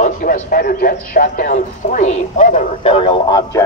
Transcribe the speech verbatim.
U S fighter jets shot down three other aerial objects.